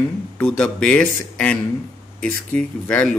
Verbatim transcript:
to the base n इसकी value